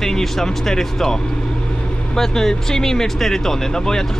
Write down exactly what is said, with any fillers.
niż tam czterysta. Powiedzmy, przyjmijmy cztery tony, no bo ja to